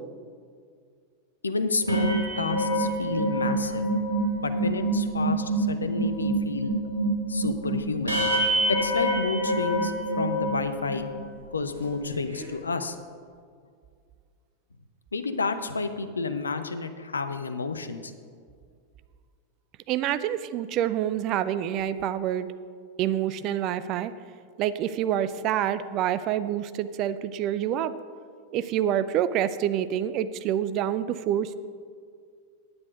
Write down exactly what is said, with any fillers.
Even small tasks feel massive, but when it's fast, suddenly we feel superhuman. It's like mood swings from the Wi Fi cause mood swings to us. Maybe that's why people imagine it having emotions. Imagine future homes having A I powered emotional Wi Fi. Like if you are sad, Wi Fi boosts itself to cheer you up. If you are procrastinating, it slows down to force